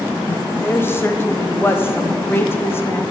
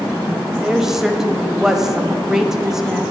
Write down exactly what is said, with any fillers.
There certainly was some great mismanagement